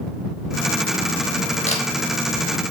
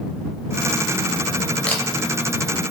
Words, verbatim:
(no speech)